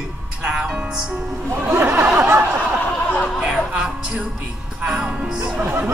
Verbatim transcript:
Clowns. There ought to be clowns.